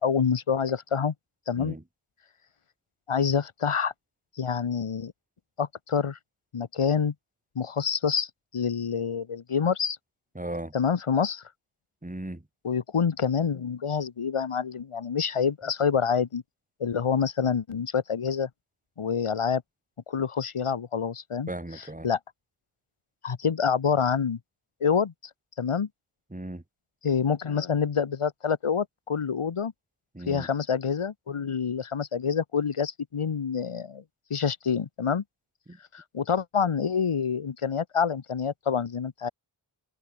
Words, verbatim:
أول مشروع عايز أفتحه، تمام؟ إمم. عايز أفتح يعني أكتر مكان مخصص لل للgamers آه. تمام، في مصر. إمم. ويكون كمان مجهّز بإيه بقى يا معلم، يعني مش هيبقى سايبر عادي، اللي هو مثلًا شوية أجهزة وألعاب وكلّه يخش يلعب وخلاص، فاهم؟ فاهمك آه. لأ، هتبقى عبارة عن أوَض، تمام؟ إمم. آآ ممكن مثلًا نبدأ بتلات تلات أوَض، كل أوضة فيها إمم. خمس أجهزة، كل خمس أجهزة كل جهاز فيه اتنين فيه شاشتين، تمام؟ وطبعًا إيه إمكانيات أعلى إمكانيات طبعًا زي ما أنت عارف.